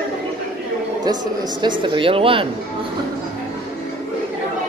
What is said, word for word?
This is this the real one.